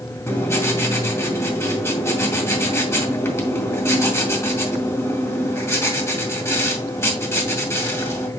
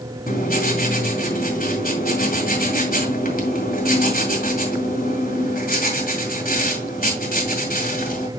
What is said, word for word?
(no speech)